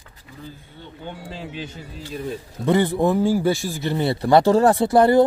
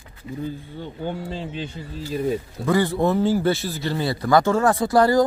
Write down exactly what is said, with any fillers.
bir yuz o'n ming besh yuz yigirma yetti. bir yuz o'n ming besh yuz yigirma yetti. Motori rasxodlari yo'q?